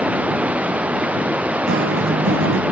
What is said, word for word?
(no speech)